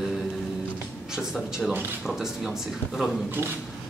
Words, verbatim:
przedstawicielom protestujących rolników.